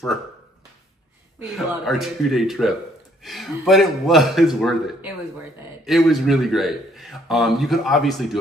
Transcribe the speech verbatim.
for our two-day trip. But it was worth it. It was worth it. It was really great. Um, you could obviously do